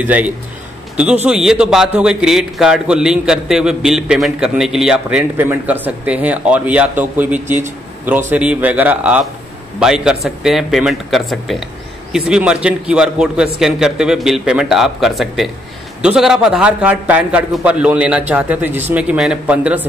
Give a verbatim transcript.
जाएगी। तो दोस्तों ये तो बात हो गई क्रेडिट कार्ड को लिंक करते हुए बिल पेमेंट करने के लिए। आप रेंट पेमेंट कर सकते हैं और या तो कोई भी चीज ग्रोसरी वगैरह आप बाई कर सकते हैं, पेमेंट कर सकते हैं। किसी भी मर्चेंट क्यूआर कोड को स्कैन करते हुए बिल पेमेंट आप कर सकते हैं। दोस्तों अगर आप आधार कार्ड पैन कार्ड के ऊपर लोन लेना चाहते हैं तो जिसमें कि मैंने पंद्रह से